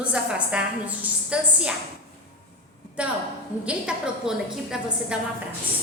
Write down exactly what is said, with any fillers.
nos afastar, nos distanciar. Então, ninguém está propondo aqui para você dar um abraço.